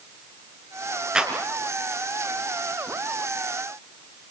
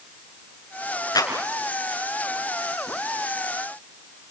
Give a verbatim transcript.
(no speech)